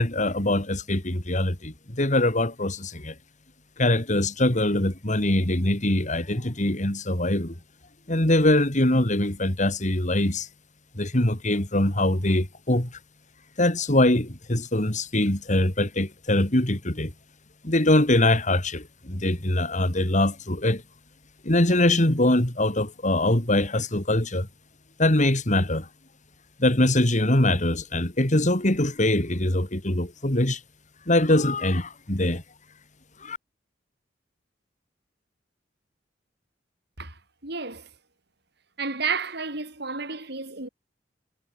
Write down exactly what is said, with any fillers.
uh, about escaping reality. They were about processing it. Characters struggled with money, dignity, identity, and survival. And they weren't, you know, living fantasy lives. The humor came from how they coped. That's why his films feel therapeutic, therapeutic today. They don't deny hardship. They deny, uh, they laugh through it. In a generation burnt out of uh, out by hustle culture, that makes matter. That message, you know, matters, and it is okay to fail. It is okay to look foolish. Life doesn't end there. Yes, and that's why his comedy feels